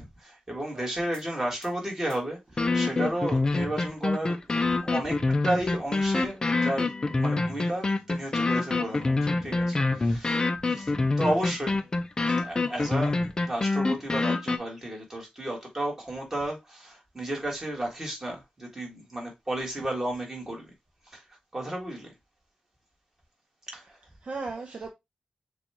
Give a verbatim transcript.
এবং দেশের একজন রাষ্ট্রপতি কে হবে সেটারও নির্বাচন করার অনেকটাই অংশে যার মানে ভূমিকা তিনি হচ্ছে দেশের প্রধানমন্ত্রী, ঠিক আছে। তো অবশ্যই অ্যাজ আ রাষ্ট্রপতি বা রাজ্যপাল, ঠিক আছে, তোর তুই অতটাও ক্ষমতা নিজের কাছে রাখিস না যে তুই মানে পলিসি বা ল মেকিং করবি, কথাটা বুঝলি? হ্যাঁ সেটা